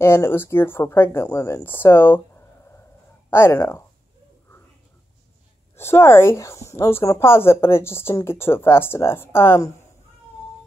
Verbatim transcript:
and it was geared for pregnant women. So, I don't know. Sorry, I was going to pause it, but I just didn't get to it fast enough. Um,